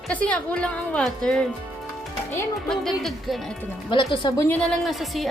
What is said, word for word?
Kasi nga, kulang ang water. Ayan, magdagdag ka na. Ito lang. Wala to, sabon nyo na lang nasa C R.